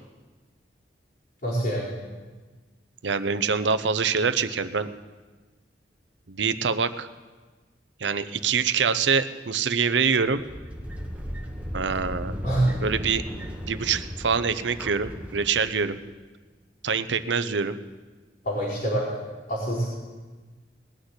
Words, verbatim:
Nasıl yani? Yani benim canım daha fazla şeyler çeker. Ben bir tabak yani iki üç kase mısır gevreği yiyorum. Ha, böyle bir bir buçuk falan ekmek yiyorum. Reçel yiyorum. Tahin pekmez yiyorum. Ama işte bak asıl